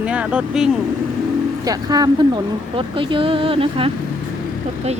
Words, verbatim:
เนี่ยรถวิ่งจะข้ามถนนรถก็เยอะนะคะรถก็